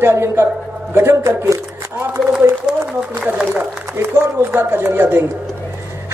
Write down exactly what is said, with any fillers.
का गठन करके आप लोगों को एक और नौकरी का जरिया, एक और रोजगार का जरिया देंगे।